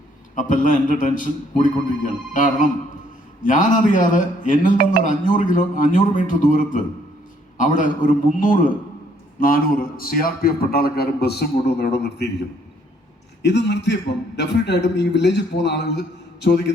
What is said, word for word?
അപ്പം എല്ലാം എൻ്റെ ടെൻഷൻ കൂടിക്കൊണ്ടിരിക്കുകയാണ്. കാരണം ഞാനറിയാതെ എന്നിൽ നിന്നൊരു അഞ്ഞൂറ് കിലോ അഞ്ഞൂറ് മീറ്റർ ദൂരത്ത് അവിടെ ഒരു മുന്നൂറ് നാനൂറ് സി ആർ പി എഫ് പട്ടാളക്കാരും ബസ്സും കൊണ്ടുവന്ന് ഇവിടെ നിർത്തിയിരിക്കുന്നു. ഇത് നിർത്തിയപ്പം ഡെഫിനറ്റായിട്ടും ഈ വില്ലേജിൽ പോകുന്ന ആളുകൾ ചോദിക്കുന്നത്